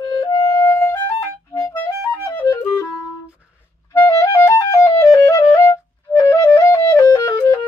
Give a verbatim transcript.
(no speech)